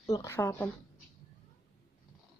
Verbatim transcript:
Look, Fabian.